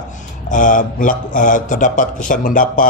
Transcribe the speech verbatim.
uh, melaku, uh, terdapat kesan mendapat